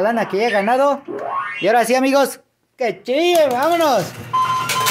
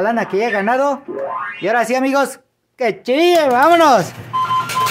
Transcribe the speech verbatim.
lana que he ganado. Y ahora sí, amigos, que chille, vámonos.